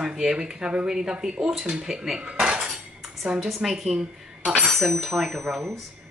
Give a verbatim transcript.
Time of year we could have a really lovely autumn picnic. So I'm just making up some tiger rolls.